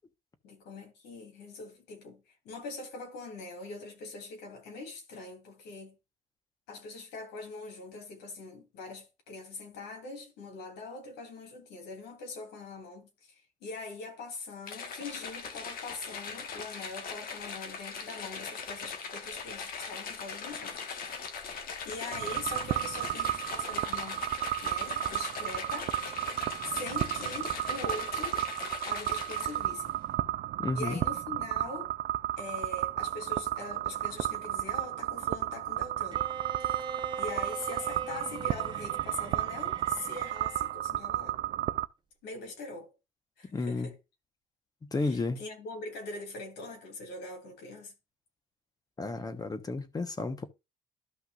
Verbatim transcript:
De como é que resolve. Tipo, uma pessoa ficava com o anel e outras pessoas ficavam. É meio estranho, porque as pessoas ficavam com as mãos juntas, tipo assim, várias crianças sentadas, uma do lado da outra, com as mãos juntinhas. Aí vinha uma pessoa com ela na mão. E aí ia passando, fingindo que estava passando o anel, colocando o anel dentro da mão dessas crianças, outras crianças que estavam sentadas no chão. E aí, só que a pessoa tem que passar a mão, né, discreta, sem que o outro, as outras crianças vissem. E aí, Uhum. no final, é, as pessoas, eh, as crianças tinham que dizer, ó, tá com fulano, tá com Beltrano. E aí, se acertasse, virava o rei que passava o anel, se errasse, continuava lá. Meio besterol. Hum, entendi. Tinha alguma brincadeira diferentona que você jogava quando criança? Ah, agora eu tenho que pensar um pouco.